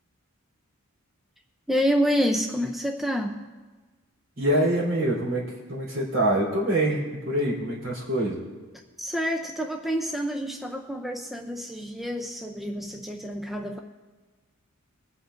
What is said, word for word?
E aí, Luiz, como é que você tá? E aí, amiga, como é que, como é que você tá? Eu tô bem, e por aí, como é que tá as coisas? Certo, eu tava pensando, a gente tava conversando esses dias sobre você ter trancado a